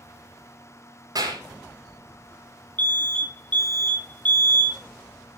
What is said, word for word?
(no speech)